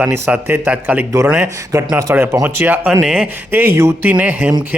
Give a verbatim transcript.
ની સાથે તાત્કાલિક ધોરણે ઘટના સ્થળે પહોંચ્યા અને એ યુવતીને હેમખેમ